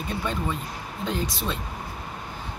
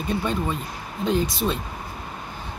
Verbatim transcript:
second point y, and x y.